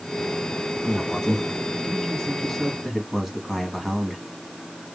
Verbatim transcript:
Minä luotin. Did you think yourself that it was the cry of a hound?